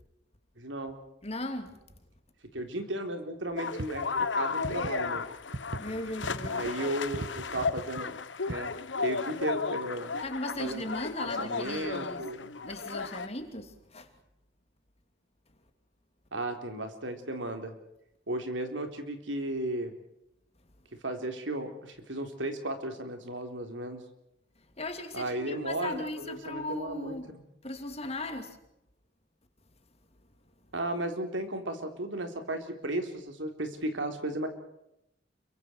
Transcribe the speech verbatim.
Hoje não. Não? Fiquei o dia inteiro mesmo, literalmente, no carro trabalhando. Meu Deus. Aí eu, eu tava fazendo, né, fiquei o dia inteiro trabalhando. Tá com bastante demanda lá daqueles, desses orçamentos? Ah, tem bastante demanda. Hoje mesmo eu tive que, que fazer, acho que, eu, acho que fiz uns três, quatro orçamentos novos, mais ou menos. Eu achei que você Aí tinha demora, passado isso para os funcionários. Ah, mas não tem como passar tudo nessa parte de preço, essas coisas, precificar as coisas, mas